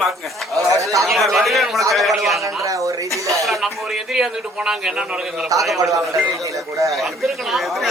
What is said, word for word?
ஒரு ரீதியில நம்ம ஒரு எதிரியா இருந்துட்டு போனாங்க என்ன நடக்குது